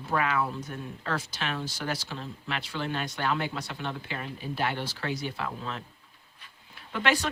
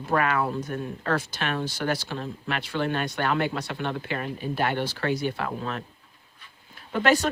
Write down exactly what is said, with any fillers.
browns and earth tones, so that's going to match really nicely. I'll make myself another pair and, and dye those crazy if I want. But basically,